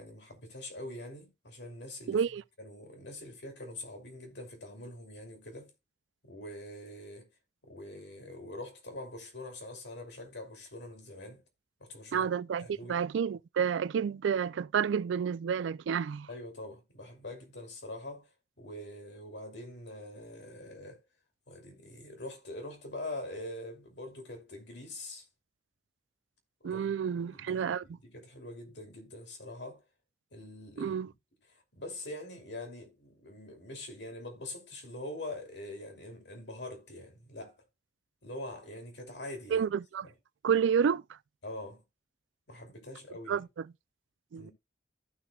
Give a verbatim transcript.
يعني ما حبيتهاش قوي يعني عشان الناس اللي فيها ليه؟ كانوا الناس اللي فيها كانوا صعبين جدا في تعاملهم يعني وكده. و... و... ورحت طبعا برشلونة عشان اصلا انا بشجع برشلونة من زمان. رحت اه، برشلونة ده انت بحبها اكيد قوي. اكيد اكيد كانت تارجت بالنسبة لك يعني. ايوه طبعا بحبها جدا الصراحة. و... وبعدين آه، وبعدين ايه رحت رحت بقى آه، برضو كانت جريس. برضو امم حلوة دي قوي. دي كانت حلوة جدا جدا الصراحة. ال... ال... امم بس يعني يعني م- مش يعني ما اتبسطتش اللي هو آه، يعني ان- انبهرت يعني لا. اللي هو يعني كانت عادي فين يعني. بالظبط؟ كل يوروب؟ اه ما حبيتهاش قوي يعني. بتهزر. م.